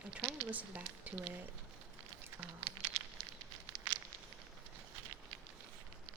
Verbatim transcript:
I try and listen back to it. Um,